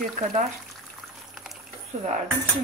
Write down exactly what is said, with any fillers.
kadar su verdim. Şimdi